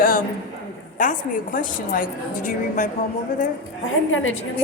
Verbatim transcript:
um, asked me a question like, did you read my poem over there? I hadn't gotten a chance.